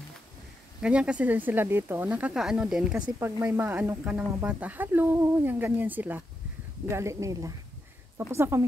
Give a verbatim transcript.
Ganyan kasi sila dito. Nakakaano din. Kasi pag may maano ka ng mga bata, hello, yung ganyan sila. Galit nila. Tapos na kami